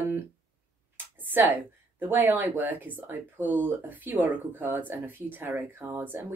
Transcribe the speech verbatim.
Um, so the way I work is that I pull a few oracle cards and a few tarot cards, and we